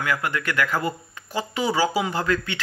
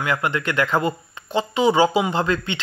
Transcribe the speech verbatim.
আমি আপনাদেরকে দেখাবো কত রকম ভাবে পিঠা